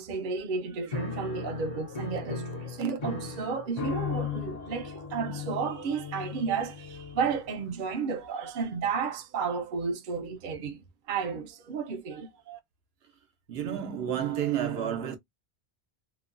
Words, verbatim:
say very very different from the other books and the other stories. So you observe, you know what you like, you absorb these ideas while enjoying the plots, and that's powerful storytelling, I would say. What do you feel? You know, one thing I've always